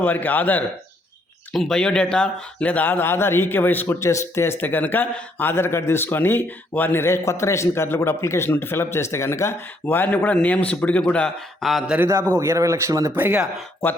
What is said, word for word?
వారికి ఆధార్ బయోడేటా లేదా ఆధార్ ఈకేవైసీ కూడా చేస్తే కనుక ఆధార్ కార్డు తీసుకొని వారిని రే కొత్త రేషన్ కార్డులు కూడా అప్లికేషన్ ఉంటే ఫిలప్ చేస్తే కనుక వారిని కూడా నేమ్స్ ఇప్పటికీ కూడా దరిదాపుగా ఒక ఇరవై లక్షల మంది పైగా కొత్త